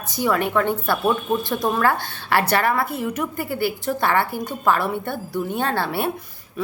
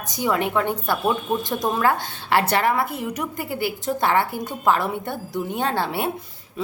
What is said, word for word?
আছি, অনেক অনেক সাপোর্ট করছো তোমরা। আর যারা আমাকে ইউটিউব থেকে দেখছো তারা কিন্তু পারমিতা দুনিয়া নামে